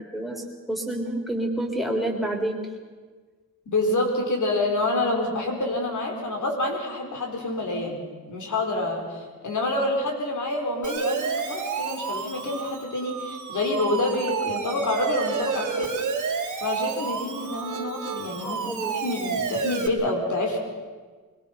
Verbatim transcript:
الوسط، خصوصًا إن ممكن يكون في أولاد بعدين. بالضبط كده، لإنه أنا لو مش باحب اللي أنا معاه، فأنا غصب عني هاحب حد في يوم من الأيام، مش هاقدر أ إنما لو الحد اللي معايا هو مالي قلبي خلاص كده مش هاروح مكان لحد تاني غريبة، وده بينطبق على الراجل وبينطبق على الست. فأنا شايفة إن دي دي نوع نوع يعني ممكن تحمي تحمي البيت أو تعِف